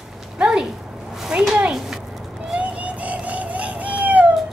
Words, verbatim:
Melody, where are you going?